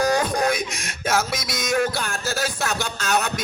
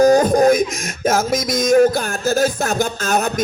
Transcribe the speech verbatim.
โอ้ยยังไม่มีโอกาสจะได้สับครับเอาครับ